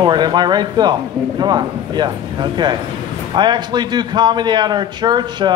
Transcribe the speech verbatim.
Am I right, Phil? Come on. Yeah. Okay. I actually do comedy at our church. Uh,